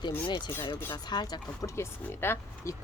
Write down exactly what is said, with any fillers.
때문에 제가 여기다 살짝 더 뿌리겠습니다. 이